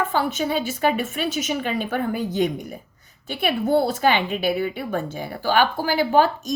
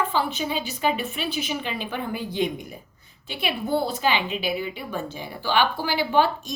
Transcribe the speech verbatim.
Function है जिसका differentiation करने पर हमें ये मिले, ठीक है, वो उसका एंटी डेरिवेटिव बन जाएगा। तो आपको मैंने बहुत